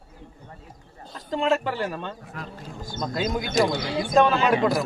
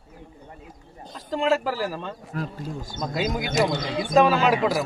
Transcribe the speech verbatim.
ಅಷ್ಟು ಮಾಡಕ್ ಬರಲ್ಲ ನಮ್ಮ ಕೈ ಮುಗಿತೀವ ಮತ್ತೆ ಇಂಥವನ್ನ ಮಾಡಿಕೊಡ್ರ